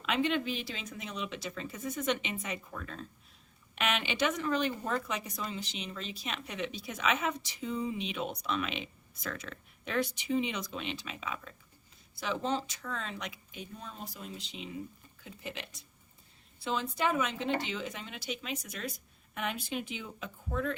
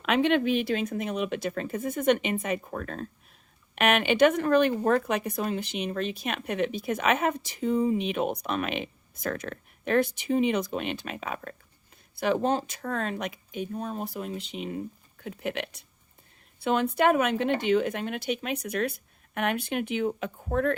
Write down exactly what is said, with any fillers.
I'm going to be doing something a little bit different because this is an inside corner. And it doesn't really work like a sewing machine where you can't pivot because I have two needles on my serger. There's two needles going into my fabric. So it won't turn like a normal sewing machine could pivot. So instead what I'm going to do is I'm going to take my scissors and I'm just going to do a quarter